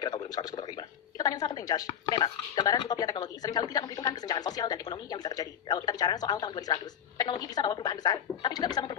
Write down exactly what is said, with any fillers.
Kita tahu berusaha seperti bagaimana. Itu tanyaan sangat penting, Josh. Memang, gambaran utopia teknologi seringkali tidak memperhitungkan kesenjangan sosial dan ekonomi yang bisa terjadi. Kalau kita bicara soal tahun dua ribu seratus, teknologi bisa bawa perubahan besar, tapi juga bisa memperbaiki